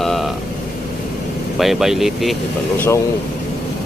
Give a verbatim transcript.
uh, Baybay Liti, Balusong